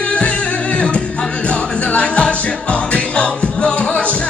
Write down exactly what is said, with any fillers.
Our love is like a ship on the ocean.